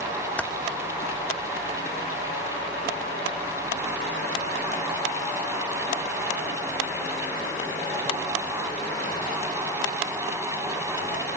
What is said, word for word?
(no speech)